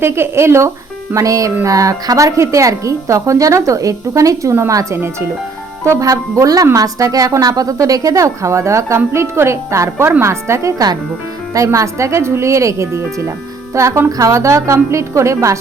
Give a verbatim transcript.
থেকে এলো মানে খাবার খেতে আর কি, তখন জানো তো একটুখানি চুনো মাছ এনেছিল। তো ভাব বললাম মাছটাকে এখন আপাতত রেখে দাও, খাওয়া দাওয়া কমপ্লিট করে তারপর মাছটাকে কাটবো, তাই মাছটাকে ঝুলিয়ে রেখে দিয়েছিলাম। তো এখন খাওয়া দাওয়া কমপ্লিট করে বাস